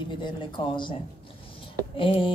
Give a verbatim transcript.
di vedere le cose. E